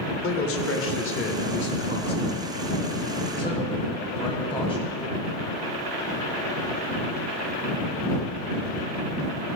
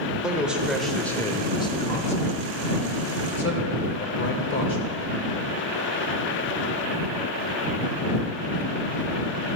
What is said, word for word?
All your specialists here for this constant. So, right the